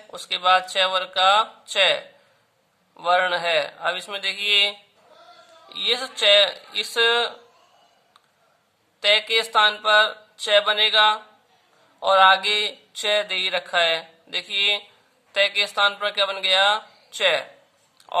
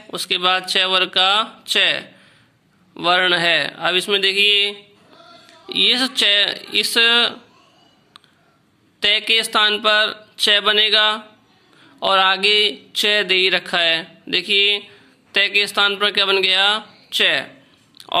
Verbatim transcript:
उसके बाद छ वर्ग का छ वर्ण है। अब इसमें देखिए इस छ इस तय के स्थान पर छ बनेगा और आगे छ दे ही रखा है। देखिए तय के स्थान पर क्या बन गया छ